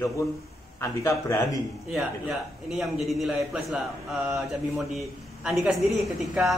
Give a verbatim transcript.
Walaupun Andika berani. Iya, gitu. Ya, ini yang menjadi nilai plus lah uh, Cak Bimo di Andika sendiri ketika